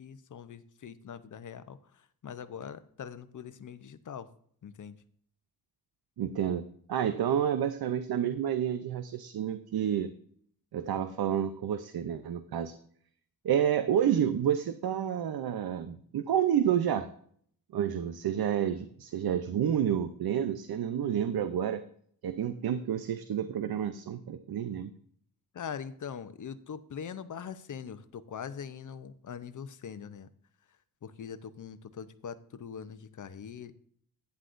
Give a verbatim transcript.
que são feitos na vida real, mas agora trazendo por esse meio digital, entende? Entendo. Ah, então é basicamente na mesma linha de raciocínio que eu estava falando com você, né, no caso. Eh, hoje você tá em qual nível já, Ângelo? Você já é jú você já é júnior, pleno, sênior? Eu não lembro agora. Já tem um tempo que você estuda programação, cara, que eu nem lembro. Cara, então, eu tô pleno barra sênior, tô quase aí no, a nível sênior, né? Porque já tô com um total de quatro anos de carreira,